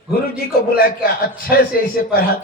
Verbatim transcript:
गुरु जी को बुला के अच्छे से इसे पढ़ा